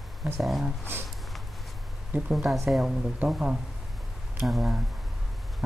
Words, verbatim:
nó sẽ giúp chúng ta ét e o được tốt hơn, hoặc là